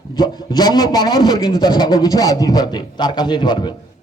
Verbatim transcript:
জঙ্গল পানার পর কিন্তু তার সকল কিছু আদিপাতে তার কাছে যেতে পারবেন।